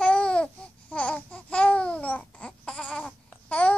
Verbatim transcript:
(no speech)